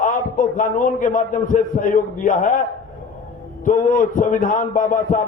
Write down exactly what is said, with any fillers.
आपको कानून के माध्यम से सहयोग दिया है तो वो संविधान बाबा साहब